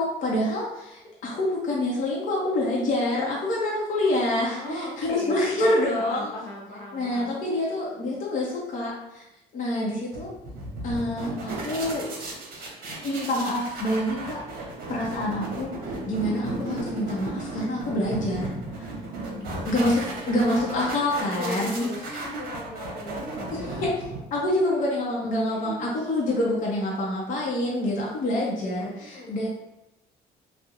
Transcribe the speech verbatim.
Padahal aku bukannya selingkuh, aku belajar. Aku kan anak kuliah, oh, okay. harus belajar dong. Nah, tapi dia tuh dia tuh gak suka. Nah, di situ uh, aku minta maaf. Bayangin Kak, perasaan aku gimana aku harus minta maaf karena aku belajar. Gak masuk, gak masuk akal kan? Aku juga bukan yang nggak ngapa, aku tuh juga bukan yang ngapa-ngapain gitu. Aku belajar dan